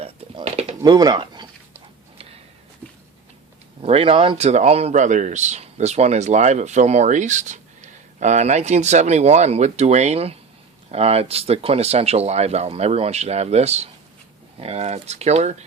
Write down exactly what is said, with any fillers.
Moving on. Right on to the Allman Brothers. This one is live at Fillmore East. Uh, nineteen seventy-one with Duane. Uh, it's the quintessential live album. Everyone should have this. Uh, it's killer.